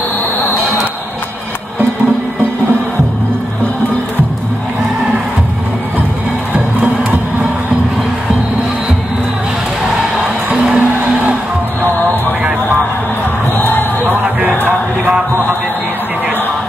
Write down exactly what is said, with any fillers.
まもなくランジが交差点に進入します。